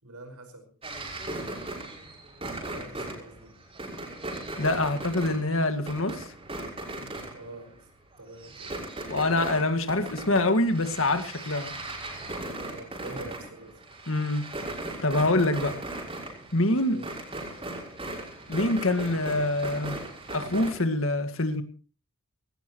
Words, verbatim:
من أنا حسن. لا اعتقد ان هي اللي في النص، وانا انا مش عارف اسمها قوي بس عارف شكلها. امم طب هقول لك بقى، مين مين كان آه، اخوه في ال- في ال-